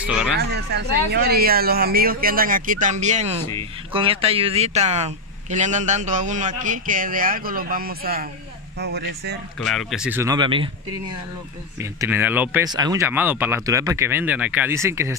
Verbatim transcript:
¿verdad? Gracias al Señor y a los amigos que andan aquí también, sí, con esta ayudita que le andan dando a uno aquí, que de algo los vamos a favorecer. Claro que sí. ¿Su nombre, amiga? Trinidad López. Bien, Trinidad López, hay un llamado para las autoridades para que vendan acá. Dicen que se